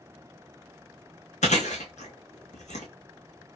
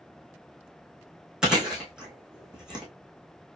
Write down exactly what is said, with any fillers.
(no speech)